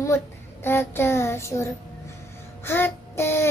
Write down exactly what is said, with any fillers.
متكاثر حتى